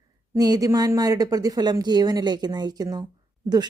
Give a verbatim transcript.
നീതിമാന്മാരുടെ പ്രതിഫലം ജീവനിലേക്ക് നയിക്കുന്നു, ദുഷ്ട